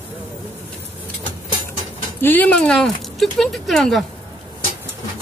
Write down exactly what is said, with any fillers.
이게 막 나와. 뜨끈뜨끈한 거.